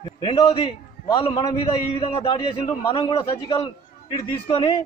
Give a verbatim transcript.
రెండవది వాళ్ళు మన మీద ఈ విధంగా దాడి చేసిండ్రు, మనం కూడా సర్జికల్ కిట్ తీసుకొని